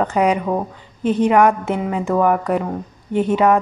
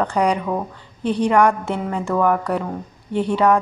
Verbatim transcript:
खैर हो, यही रात दिन मैं दुआ करूँ, यही रात